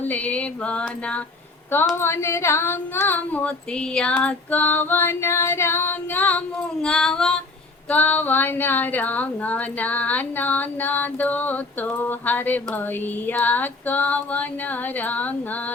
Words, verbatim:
लेवना कवन रंगा मोतिया कवन रंगा मुंगावा कवन रंगना ननदो तोहर भैया कवन रंग